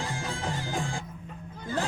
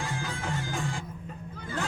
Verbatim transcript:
(no speech)